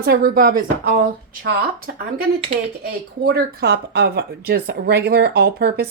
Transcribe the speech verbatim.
So rhubarb is all chopped. I'm going to take a quarter cup of just regular all-purpose